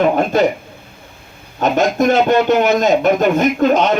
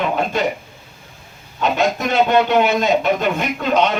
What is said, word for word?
అంతే. ఆ భక్తి లేకపోవటం వల్లనే బట్ ద వీక్